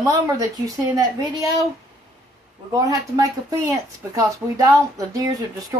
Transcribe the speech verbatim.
lumber that you see in that video, we're going to have to make a fence because if we don't, the deers are destroying